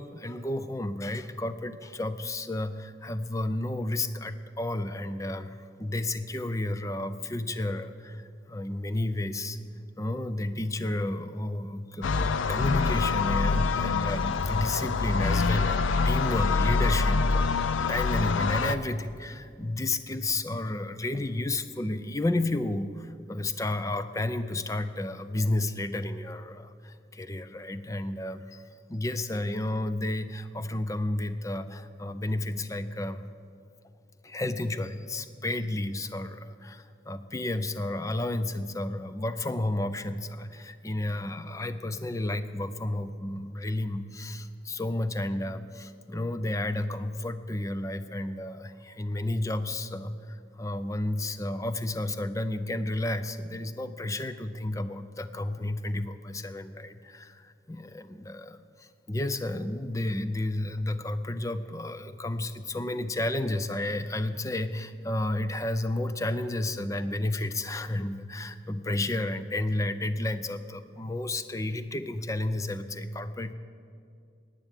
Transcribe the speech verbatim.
and go home, right? Corporate jobs uh, have uh, no risk at all, and uh, they secure your uh, future uh, in many ways. No, they teach you uh, c- communication and, and uh, discipline as well, teamwork, leadership, time management, and everything. These skills are really useful even if you uh, start are planning to start uh, a business later in your uh, career, right? And um yes, uh, you know, they often come with uh, uh, benefits like uh, health insurance, paid leaves, or uh, uh, P Fs, or allowances, or uh, work from home options. Uh, in uh, I personally like work from home really so much, and uh, you know, they add a comfort to your life. And uh, in many jobs, uh, uh, once uh, office hours are done, you can relax. There is no pressure to think about the company twenty-four by seven, right? And uh, yes, uh, the, the the corporate job uh, comes with so many challenges. I I would say uh, it has uh, more challenges than benefits, and pressure and deadline, deadlines are the most irritating challenges. I would say corporate